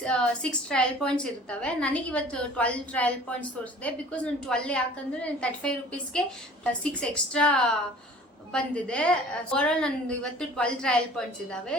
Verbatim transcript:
Six trial points ಇರ್ತವೆ. ನನಗೆ ಇವತ್ತು ಟ್ವೆಲ್ ಟ್ರಯಲ್ ಪಾಯಿಂಟ್ಸ್ ತೋರಿಸಿದೆ. ಬಿಕಾಸ್ ನಾನು ಟ್ವೆಲ್ ಯಾಕಂದರೆ ನಾನು ತರ್ಟಿ ಫೈವ್ ರುಪೀಸ್ಗೆ ಸಿಕ್ಸ್ ಎಕ್ಸ್ಟ್ರಾ ಬಂದಿದೆ. ಓವರಾಲ್ ನಂದು ಇವತ್ತು ಟ್ವೆಲ್ ಟ್ರಯಲ್ ಪಾಯಿಂಟ್ಸ್ ಇದ್ದಾವೆ.